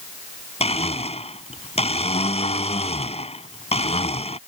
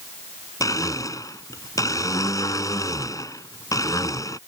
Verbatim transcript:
(no speech)